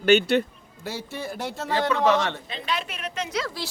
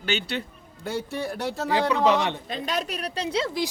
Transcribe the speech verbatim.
date date date രണ്ടായിരത്തി ഇരുപത്തി അഞ്ച്